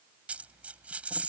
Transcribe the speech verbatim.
(no speech)